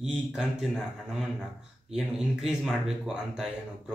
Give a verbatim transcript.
ಈ ಕಂತಿನ ಹಣವನ್ನು ಏನು ಇನ್ಕ್ರೀಸ್ ಮಾಡಬೇಕು ಅಂತ ಏನು